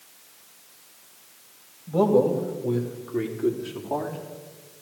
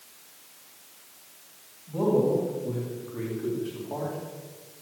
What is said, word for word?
Bobo, with great goodness of heart,